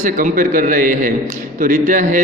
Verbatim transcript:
से कंपेयर कर रहे हैं तो रित्या है